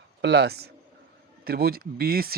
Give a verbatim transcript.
plus त्रिभुज B C